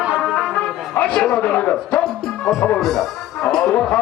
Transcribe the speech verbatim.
কথা বলবে না।